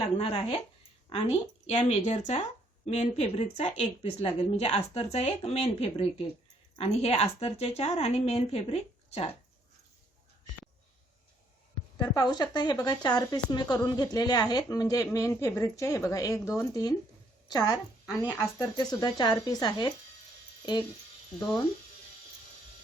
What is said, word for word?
लागणार आहेत आणि या मेजरचा मेन फॅब्रिकचा एक पीस लागेल, म्हणजे अस्तरचा एक मेन फॅब्रिक एक आणि हे अस्तरचे चार आणि मेन फॅब्रिक चार. तर पाहू शकता हे बघा चार पीस मी करून घेतलेले आहेत, म्हणजे मेन फॅब्रिकचे हे बघा एक दोन तीन चार आणि अस्तरचे सुद्धा चार पीस आहेत, एक दोन